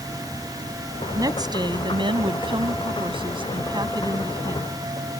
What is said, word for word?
Next day, the men would come with the horses and pack it in the tent.